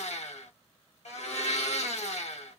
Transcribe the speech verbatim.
(no speech)